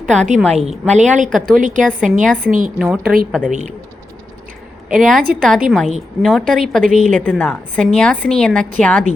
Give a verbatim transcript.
രാജ്യത്താദ്യമായി മലയാളി കത്തോലിക്ക സന്യാസിനി നോട്ടറി പദവിയിൽ. രാജ്യത്താദ്യമായി നോട്ടറി പദവിയിലെത്തുന്ന സന്യാസിനി എന്ന ഖ്യാതി